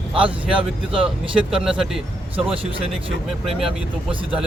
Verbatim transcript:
आज ह्या व्यक्तीचा निषेध करण्यासाठी सर्व शिवसैनिक शिवप्रेमी आम्ही इथे उपस्थित झाले.